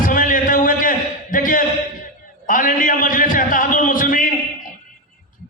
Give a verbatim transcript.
समय लेते हुए कि देखिए ऑल इंडिया मजलिस इत्तेहादुल मुस्लिमीन